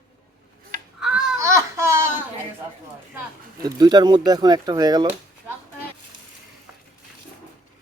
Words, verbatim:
তো দুইটার মধ্যে এখন একটা হয়ে গেল।